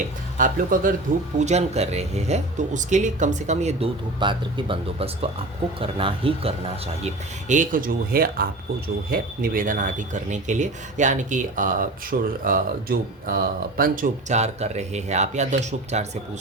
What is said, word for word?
आप लोग अगर धूप पूजन कर रहे हैं तो उसके लिए कम से कम ये दो धूप पात्र के बंदोबस्त तो आपको करना ही करना चाहिए। एक जो है आपको जो है निवेदन आदि करने के लिए, यानी कि जो पंचोपचार कर रहे हैं आप या दशोपचार से पूजा